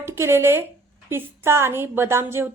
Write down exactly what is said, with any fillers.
cut केलेले पिस्ता आणि बदाम जे